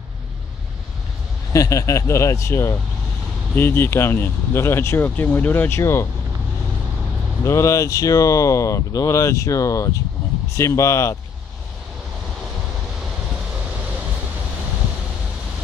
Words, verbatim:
Дурачок. Иди ко мне. Дурачок, ты мой дурачок. Дурачок, дурачочек. Симбат.